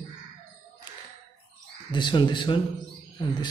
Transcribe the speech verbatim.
this one, this one, and this